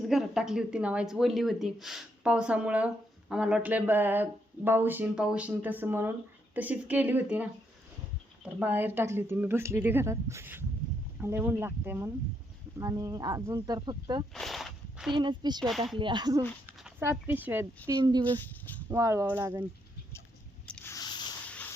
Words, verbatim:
घरात टाकली होती ना वाईच ओढली होती पावसामुळं. आम्हाला वाटलं ब पाऊस पाऊस तसं म्हणून तशीच केली होती ना, तर बाहेर टाकली होती. मी बसलेली घरात आणि ऊन लागते म्हणून. आणि अजून तर फक्त तीनच पिशव्या टाकली, अजून सात पिशव्या, तीन दिवस वाळवावं लागेल.